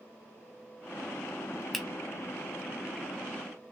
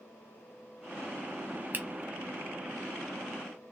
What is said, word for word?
(no speech)